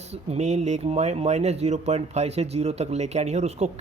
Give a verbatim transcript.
में लेके minus zero point five से जीरो तक लेके आनी है और उसको